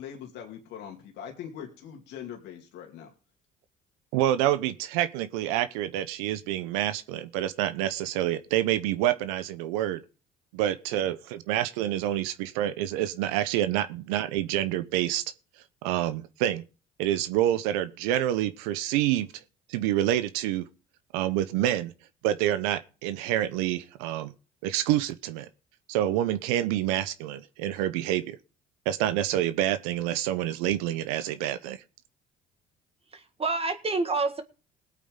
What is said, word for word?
labels that we put on people. I think we're too gender-based right now. Well, that would be technically accurate that she is being masculine, but it's not necessarily. They may be weaponizing the word, but because masculine is only refer is is not actually a not not a gender-based um, thing. It is roles that are generally perceived to be related to um, with men, but they are not inherently um, exclusive to men. So a woman can be masculine in her behavior. That's not necessarily a bad thing unless someone is labeling it as a bad thing. Well, I think also